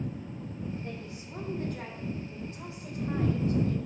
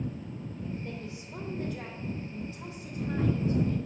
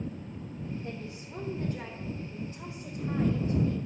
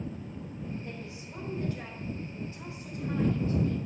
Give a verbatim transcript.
Then he swung the dragon and tossed it high into the